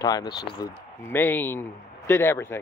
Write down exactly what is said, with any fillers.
time. This was the main, did everything.